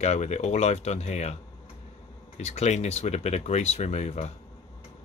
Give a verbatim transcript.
go with it. All I've done here is clean this with a bit of grease remover.